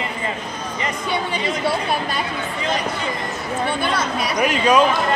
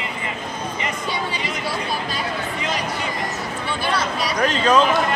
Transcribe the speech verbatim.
There you go.